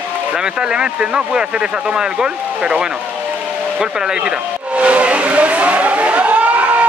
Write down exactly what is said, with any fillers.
Lamentablemente no pude hacer esa toma del gol, pero bueno, gol para la visita.